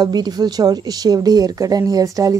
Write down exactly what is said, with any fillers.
beautiful short shaved haircut and hairstyle